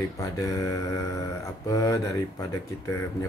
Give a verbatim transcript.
daripada apa daripada kita punya